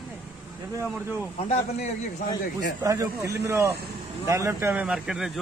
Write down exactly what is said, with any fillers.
जो हंडा पुष्पा जो फिल्म डायलॉग मार्केट रे